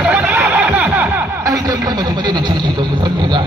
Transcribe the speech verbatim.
ai dan kuma da ciki ba mu san me za